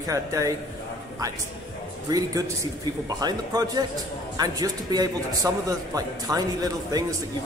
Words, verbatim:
Day. It's really good to see the people behind the project, and just to be able to, some of the like tiny little things that you